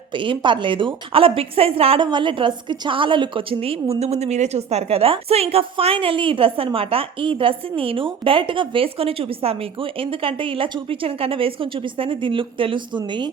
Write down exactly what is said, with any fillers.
ఏం పర్లేదు. అలా బిగ్ సైజ్ రావడం వల్ల డ్రెస్ కి చాలా లుక్ వచ్చింది. ముందు ముందు మీరే చూస్తారు కదా. సో ఇంకా ఫైనల్లీ ఈ డ్రెస్ అనమాట. ఈ డ్రెస్ నేను డైరెక్ట్ గా వేసుకొని చూపిస్తాను మీకు, ఎందుకంటే ఇలా చూపించడం కన్నా వేసుకొని చూపిస్తేనే దీని లుక్ తెలుస్తుంది.